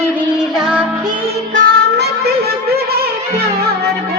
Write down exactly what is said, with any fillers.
मेरी राखी का मतलब है प्यार।